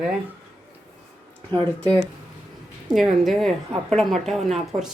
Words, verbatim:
அடுத்து இது வந்து அப்பளம் மட்டும் நான் பொரிச்சு